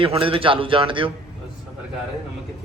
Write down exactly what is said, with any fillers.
ਹੁਣ ਇਹਦੇ ਵਿੱਚ ਆਲੂ ਜਾਣ ਦਿਓ।